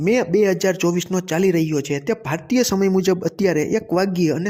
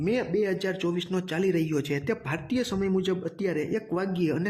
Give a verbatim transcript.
મે બે હજાર ચોવીસનો ચાલી રહ્યો છે તે ભારતીય સમય મુજબ અત્યારે એક વાગ્યે અને